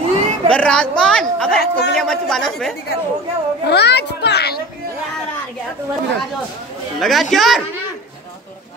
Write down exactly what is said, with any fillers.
राजपाल, अबे तुमने मत चुबाना उसमें। राजपाल लगा चोर।